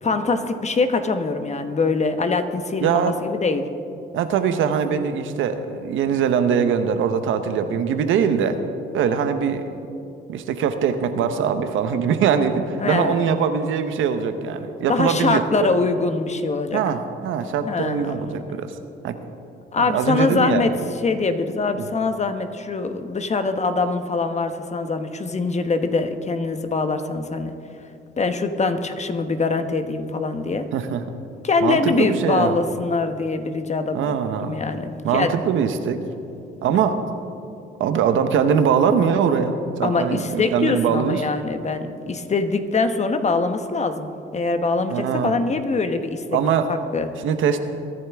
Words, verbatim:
fantastik bir şeye kaçamıyorum yani. Böyle Alaaddin Sihirbaz Ya gibi değil. ya tabii işte hani beni işte Yeni Zelanda'ya gönder orada tatil yapayım gibi değil de öyle hani bir işte köfte ekmek varsa abi falan gibi yani daha bunun He. yapabileceği bir şey olacak yani. Daha Yapılabilir. şartlara uygun bir şey olacak. Ha, ha şartlara uygun He. olacak biraz. Ha, Abi az sana önce dedim ya. zahmet şey diyebiliriz. Abi sana zahmet şu dışarıda da adamın falan varsa sana zahmet şu zincirle bir de kendinizi bağlarsanız hani ben şuradan çıkışımı bir garanti edeyim falan diye. Kendilerini Mantıklı bir bir şey ya. bağlasınlar diye bir ricada bulundum Ha, yani. Mantıklı bir istek. Ama abi adam kendini bağlar mı ya oraya? Sen Ama hani istek kendini diyorsun ama bağlıyorsun. yani ben istedikten sonra bağlaması lazım. Eğer bağlamayacaksa bana Ha. niye böyle bir istek Ama farklı? şimdi test